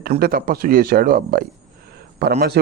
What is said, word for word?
తపస్సు చేశాడు అబ్బాయి. పరమశివుడు